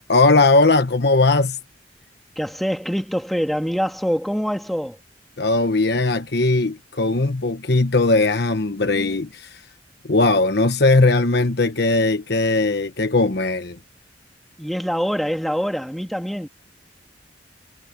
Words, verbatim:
Hola, hola, ¿cómo vas? ¿Qué haces, Christopher? Amigazo, ¿cómo va eso? Todo bien aquí con un poquito de hambre y wow, no sé realmente qué, qué, qué comer. Y es la hora, es la hora, a mí también.